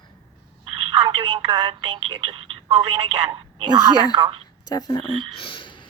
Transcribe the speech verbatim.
I'm doing good, thank you. Just moving again. You know how yeah, that goes. Definitely.